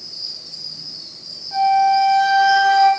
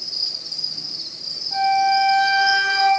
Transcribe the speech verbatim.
(no speech)